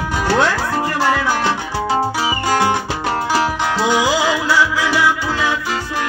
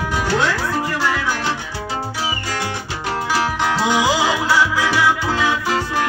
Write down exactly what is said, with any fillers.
(no speech)